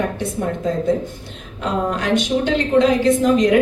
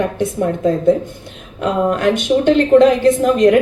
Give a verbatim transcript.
Practice ಮಾಡ್ತಾ ಇದ್ದೆ. And ಶೂಟಲ್ಲಿ ಕೂಡ ಐ ಗೆಸ್ ನಾವು ಎರಡು